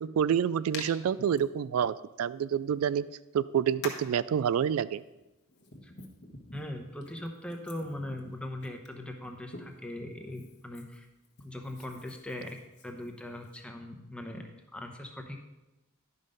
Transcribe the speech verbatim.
তো কোডিং এর মোটিভেশনটাও তো ওইরকম হওয়া উচিত। আমি তো যতদূর জানি তোর কোডিং করতে ম্যাথও ভালোই লাগে। হ্যাঁ, প্রতি সপ্তাহে তো মানে মোটামুটি একটা দুইটা কন্টেস্ট থাকে। মানে যখন কন্টেস্টে একটা দুইটা হচ্ছে মানে আনসার সঠিক